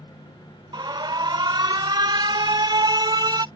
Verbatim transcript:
(no speech)